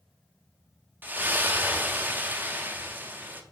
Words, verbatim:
(no speech)